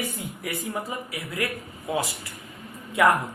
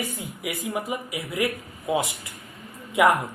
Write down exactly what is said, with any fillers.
AC AC मतलब average cost क्या होता है।